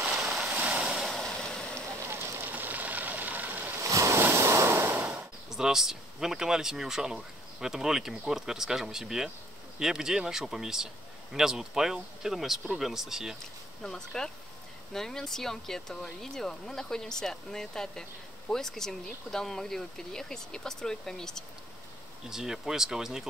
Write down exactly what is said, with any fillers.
Здравствуйте! Вы на канале Семьи Ушановых. В этом ролике мы коротко расскажем о себе и об идее нашего поместья. Меня зовут Павел, это моя супруга Анастасия. Намаскар. На момент съемки этого видео мы находимся на этапе поиска земли, куда мы могли бы переехать и построить поместье. Идея поиска возникла